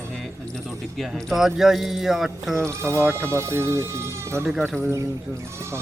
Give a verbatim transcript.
ਇਹ ਜਦੋਂ ਡਿੱਗਿਆ ਹੈਗਾ ਤਾਜ਼ਾ ਜੀ ਅੱਠ ਸਵਾ ਅੱਠ ਵਜੇ ਦੇ ਵਿੱਚ ਸਾਢੇ ਕੁ ਅੱਠ ਵਜੇ ਨੂੰ ਕੰਮ